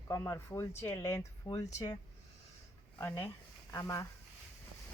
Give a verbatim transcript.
કમર ફૂલ છે, લેન્થ ફૂલ છે અને આમાં